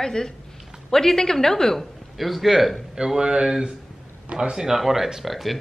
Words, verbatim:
What do you think of Nobu? It was good. It was honestly not what I expected.